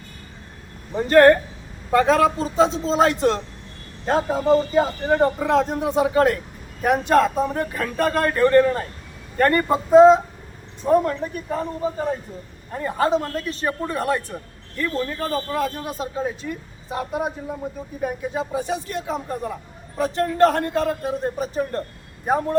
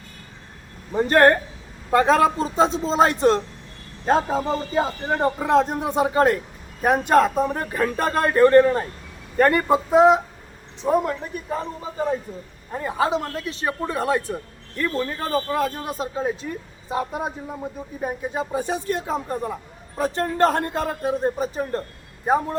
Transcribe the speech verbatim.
म्हणजे पगारापुरतंच बोलायचं. या कामावरती असलेले डॉक्टर राजेंद्र सरकाळे त्यांच्या हातामध्ये घंटा काय ठेवलेलं नाही. त्यांनी फक्त छो म्हणलं की कान उभं करायचं आणि हाड म्हणलं की शेपूट घालायचं. ही भूमिका डॉक्टर राजेंद्र सरकाळेची सातारा जिल्हा मध्यवर्ती बँकेच्या प्रशासकीय कामकाजाला प्रचंड हानिकारक ठरते, प्रचंड. त्यामुळे